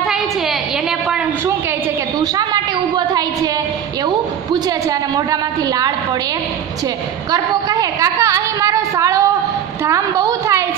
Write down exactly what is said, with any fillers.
થાય છે એને પણ શું કહે છે કે તું શા માટે ઊભો થાય છે એવું પૂછે છે અને મોઢામાંથી લાળ પડે છે. કરપો કહે કાકા અહીં મારો સાળો ધામ બહુ થાય